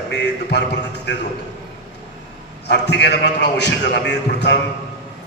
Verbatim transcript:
मी दुपारपर्यंत तिथेच होतो. आरती घ्यायला मला थोडा उशीर झाला. मी प्रथम